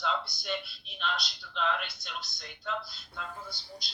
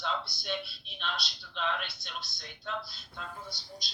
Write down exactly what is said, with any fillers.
zapise i naših drugara iz celog sveta, tako da smo učili